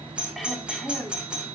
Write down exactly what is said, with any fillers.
(no speech)